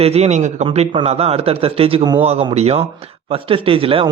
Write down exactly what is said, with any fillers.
ஸ்டேஜையும் நீங்கள் கம்ப்ளீட் பண்ணால் தான் அடுத்தடுத்த ஸ்டேஜுக்கு மூவ் ஆக முடியும். ஃபஸ்ட்டு ஸ்டேஜில்